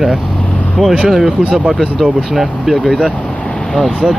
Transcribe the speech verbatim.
Вон еще наверху собака задолбышная бегает, да? А, сзади.